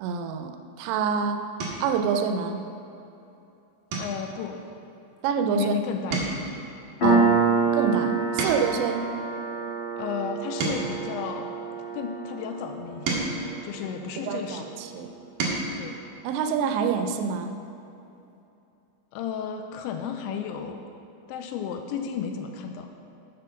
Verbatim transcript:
嗯，他二十多岁吗？呃，不，三十多岁？比你更大一点。哦，更大，四十多岁？呃，他是比较更，他比较早的明星，就是不比较是正式。早期。对，那他现在还演戏吗？呃，可能还有，但是我最近没怎么看到。